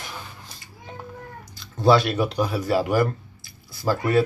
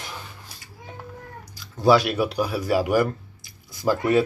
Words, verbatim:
Właśnie go trochę zjadłem. Smakuje